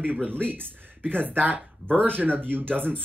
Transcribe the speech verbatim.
be released, because that version of you doesn't